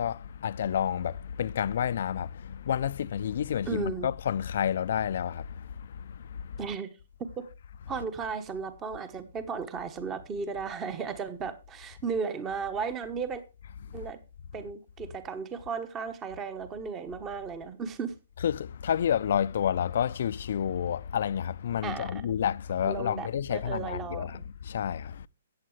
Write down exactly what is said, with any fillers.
ก็อาจจะลองแบบเป็นการว่ายน้ำครับวันละสิบนาทียี่สิบนาอืทีมันก็ผ่มอนคลายเราได้แล้วครับผ่อนคลายสำหรับป้องอาจจะไม่ผ่อนคลายสำหรับพี่ก็ได้อาจจะแบบเหนื่อยมากว่ายน้ำนี่เป็นเป็นกิจกรรมที่ค่อนข้างใช้แรงแล้วก็เหนื่อยมากๆเลยนะ คือคือถ้าพี่แบบลอยตัวแล้วก็ชิวๆอะไรเงี้ยครับมันอ่าจะรีแลกซ์แล้วลเราไม่ได้ใช้พเออลังงานลอยเยอะครับใช่ครับ